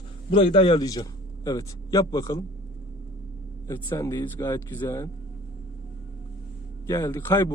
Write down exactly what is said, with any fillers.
Burayı da ayarlayacağım. Evet. Yap bakalım. Evet, sendeyiz. Gayet güzel. Geldi. Kaybol.